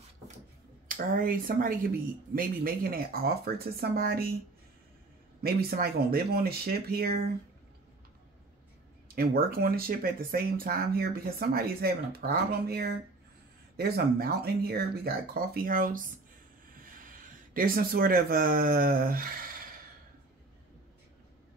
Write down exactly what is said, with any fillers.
All right, somebody could be maybe making an offer to somebody. Maybe somebody gonna live on the ship here and work on the ship at the same time here, because somebody's having a problem here. There's a mountain here. We got coffee house. There's some sort of uh